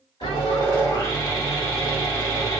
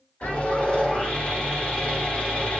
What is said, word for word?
(no speech)